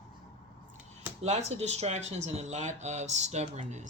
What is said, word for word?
Lots of distractions and a lot of stubbornness.